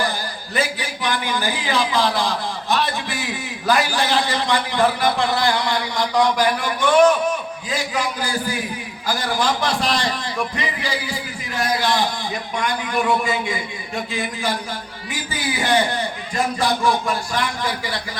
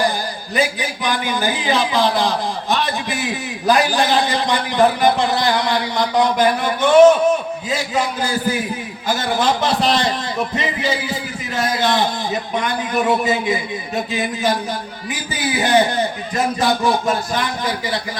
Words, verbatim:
लेकिन पानी नहीं आ पा रहा। आज भी लाइन लगा के पानी भरना पड़ रहा है हमारी माताओं बहनों को। ये कांग्रेसी अगर वापस आए तो फिर यही स्थिति रहेगा, ये पानी को रोकेंगे, क्योंकि इनका नीति है कि जनता को परेशान करके रखना।